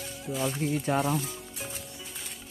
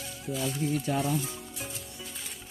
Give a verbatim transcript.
तो अभी जा रहा हूँ।